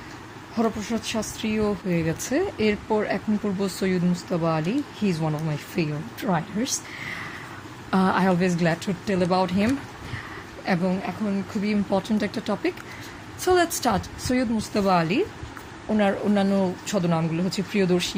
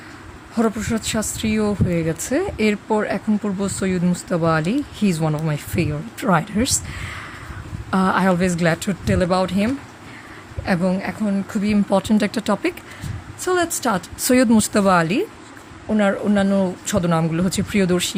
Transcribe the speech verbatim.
হরপ্রসাদ শাস্ত্রীও হয়ে গেছে। এরপর এখন পড়ব Syed Mujtaba Ali. He is one of my favourite writers. I always glad to tell about him, এবং এখন খুবই ইম্পর্ট্যান্ট একটা topic. So let's start. Syed Mujtaba Ali, ওনার অন্যান্য ছদ্মনামগুলো হচ্ছে প্রিয়দর্শী,